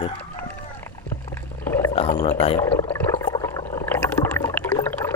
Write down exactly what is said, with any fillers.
Sahon muna tayo.